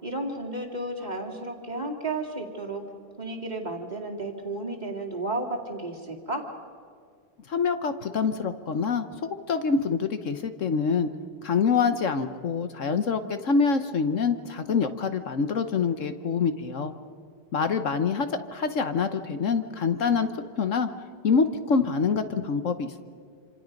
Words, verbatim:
이런 분들도 자연스럽게 함께 할 수 있도록 분위기를 만드는 데 도움이 되는 노하우 같은 게 있을까? 참여가 부담스럽거나 소극적인 분들이 계실 때는 강요하지 않고 자연스럽게 참여할 수 있는 작은 역할을 만들어주는 게 도움이 돼요. 말을 많이 하자- 하지 않아도 되는 간단한 투표나 이모티콘 반응 같은 방법이 있어요.